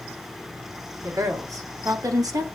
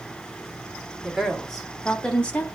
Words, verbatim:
The girls. Thought that instead.